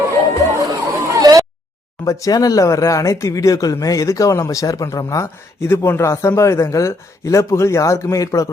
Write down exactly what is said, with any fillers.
நம்ம சேனல்ல வர்ற அனைத்து வீடியோக்களுமே எதுக்காக நம்ம ஷேர் பண்றோம்னா இது போன்ற அசம்பாவிதங்கள் இழப்புகள் யாருக்குமே ஏற்படக்கூடாது.